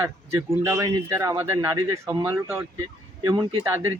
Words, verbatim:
যে গুন্ডা বাহিনীর দ্বারা আমাদের নারীদের সম্মান লুটা হচ্ছে, এমনকি তাদের